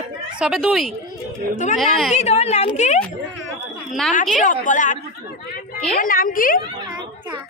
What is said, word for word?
সবে দুই। তোমার নাম কি? তোমার নাম কি? নাম কি বলে? কি নাম কি?